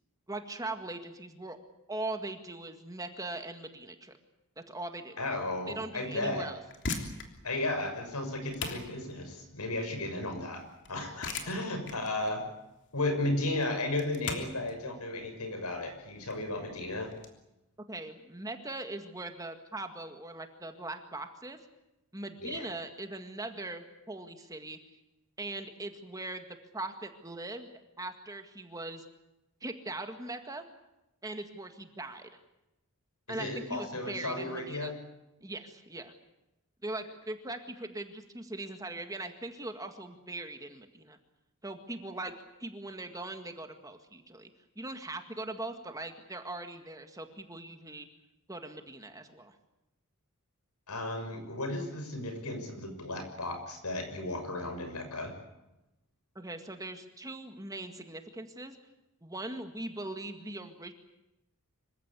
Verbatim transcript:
like travel agencies where all they do is Mecca and Medina trip. That's all they do. Oh, they don't do I anywhere bet. else. Uh, yeah, that sounds like it's a good business. Maybe I should get in on that. uh, with Medina, I know the name, but I don't know anything about it. Can you tell me about Medina? Okay, Mecca is where the Kaaba or like the black box is. Yeah. Medina is another holy city, and it's where the Prophet lived after he was kicked out of Mecca, and it's where he died. Is And I think it he was also in buried Saudi in Medina. Arabia? Yes, yeah. They're like they're practically put- they're just two cities in Saudi Arabia, and I think he was also buried in Medina. So people like people when they're going, they go to both usually. You don't have to go to both, but like they're already there, so people usually go to Medina as well. Um, what is the significance of the black box that you walk around in Mecca? Okay, so there's two main significances. One, we believe the original